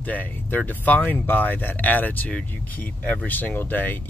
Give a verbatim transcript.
day. They're defined by that attitude you keep every single day.